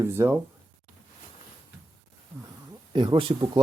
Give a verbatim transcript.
взяв і гроші поклав.